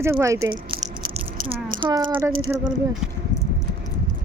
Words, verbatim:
खुवायते हा दिसर कर